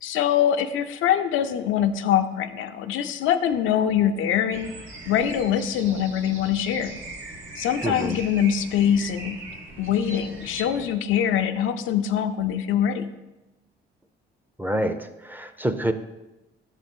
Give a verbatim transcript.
So, if your friend doesn't want to talk right now, just let them know you're there and ready to listen whenever they want to share. Sometimes Hmm. giving them space and waiting shows you care and it helps them talk when they feel ready. Right. So could